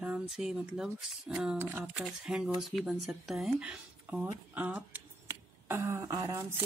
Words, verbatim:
आराम से मतलब आपका हैंड वॉश भी बन सकता है और आप आराम से